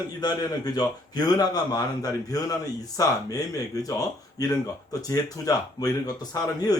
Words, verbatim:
이 달에는 그죠, 변화가 많은 달인, 변화는 이사, 매매, 그죠, 이런 거, 또 재투자, 뭐 이런 것도 사람 헤어지